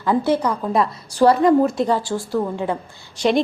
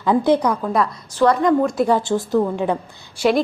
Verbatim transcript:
అంతేకాకుండా స్వర్ణమూర్తిగా చూస్తూ ఉండడం, శని